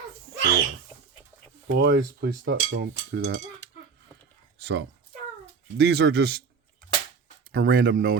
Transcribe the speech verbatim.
four. Boys, please stop. Don't do that. So, these are just a random no